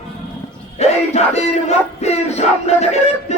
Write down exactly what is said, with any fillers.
এই জাতির মুক্তির সামনে থেকে